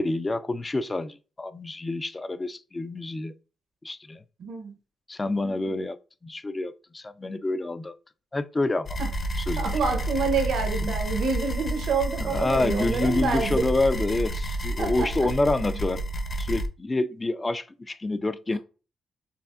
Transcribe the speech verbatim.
İlla konuşuyor sadece. Abi müziğe, işte arabesk bir müziğe üstüne. Hı. Sen bana böyle yaptın, şöyle yaptın, sen beni böyle aldattın. Hep böyle ama. Ama aklıma ne geldi sence? Güldür Güldür Show'da falan. Ha, Güldür Güldür Show'da vardı, evet. O işte onları anlatıyorlar. Sürekli bir aşk üçgeni, dörtgeni